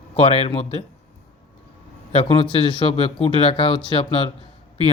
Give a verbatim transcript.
কড়াইয়ের মধ্যে। এখন হচ্ছে যেসব কুটে রাখা হচ্ছে আপনার